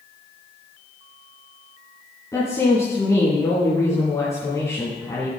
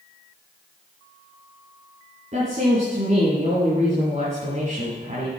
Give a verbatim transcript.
That seems to me the only reasonable explanation, Patty.